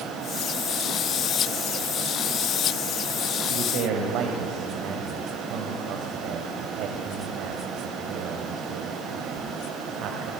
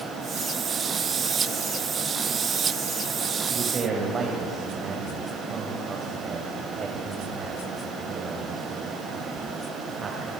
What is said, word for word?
There might be